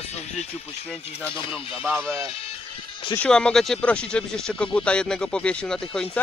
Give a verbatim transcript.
w życiu poświęcić na dobrą zabawę. Krzysiu, a mogę cię prosić, żebyś jeszcze koguta jednego powiesił na tych choince?